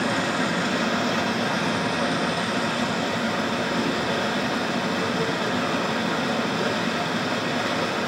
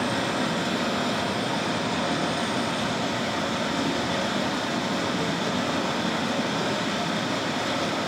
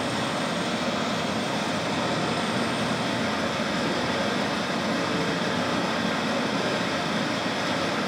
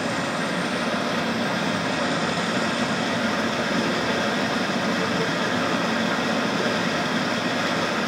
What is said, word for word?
(no speech)